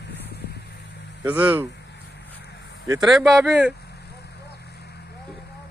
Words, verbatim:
Kızım. Getireyim mi abi?